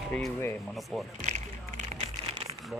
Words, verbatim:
Freeway, monopod.